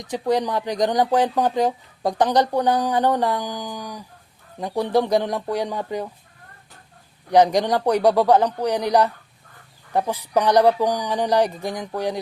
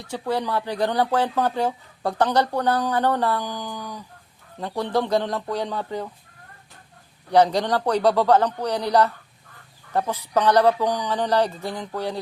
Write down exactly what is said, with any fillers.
Ito po yan mga pre. Ganun lang po yan mga pre. Pagtanggal po ng ano ng ng kondom, ganun lang po yan mga pre. Yan, ganun lang po. Ibababa lang po yan nila. Tapos pangalawa pong ano lang, ganyan po yan nila.